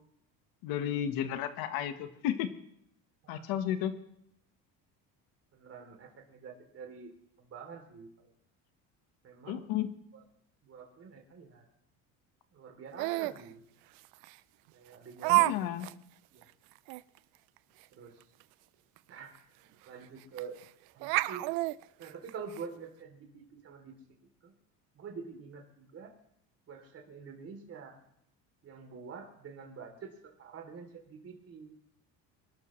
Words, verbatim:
dari generate A I itu. Kacau sih itu. Beneran efek negatif dari pengembangan sih. Memang mm-hmm. buat buat gue naik aja luar biasa mm. sih. Nah, mm. terus lanjut ke nah, tapi kalau buat website G P T sama DeepSeek itu, gue jadi ingat juga website di Indonesia yang buat dengan budget setara dengan ChatGPT.